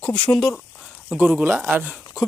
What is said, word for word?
খুব সুন্দর গরুগুলা আর খুব